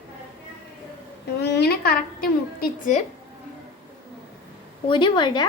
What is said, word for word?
ഇങ്ങനെ കറക്റ്റ് മുട്ടിച്ച് ഒരു വഴ